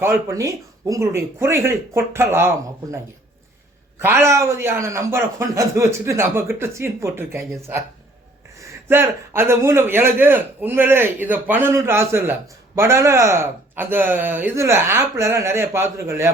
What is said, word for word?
கால் பண்ணி உங்களுடைய குறைகளை கொட்டலாம் அப்படின்னாங்க. காலாவதியான நம்பரை கொண்டாந்து வச்சுட்டு நம்மக்கிட்ட சீன் போட்டிருக்காங்க சார். சார் அந்த மூணு எனக்கு உண்மையிலே இதை பண்ணணுன்ற ஆசை இல்லை. பட் ஆனால் அந்த இதில் ஆப்லலாம் நிறைய பார்த்துருக்கோம் இல்லையா,